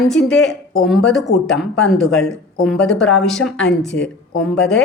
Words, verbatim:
അഞ്ചിൻ്റെ ഒമ്പത് കൂട്ടം പന്തുകൾ ഒമ്പത് പ്രാവശ്യം അഞ്ച് ഒമ്പത്